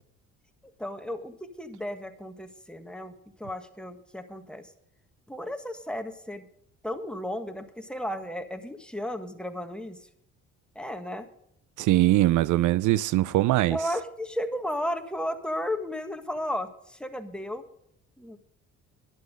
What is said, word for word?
Então, eu, o que, que deve acontecer, né? O que, que eu acho que, eu, que acontece? Por essa série ser tão longa, né? Porque, sei lá, é, é vinte anos gravando isso? É, né? Sim, mais ou menos isso, se não for Eu mais. acho que chega uma hora que o ator mesmo, ele fala, ó, chega, deu.